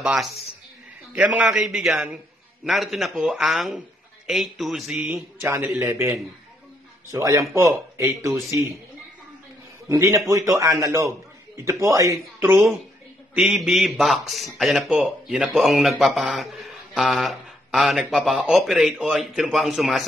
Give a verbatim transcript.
bus. Kaya mga kaibigan, narito na po ang A to Z Channel eleven. So, ayan po, A to Z. Hindi na po ito analog. Ito po ay true T V box. Ayan na po. Yan na po ang nagpapa, uh, uh, nagpapa-operate o ito na po ang sumasa.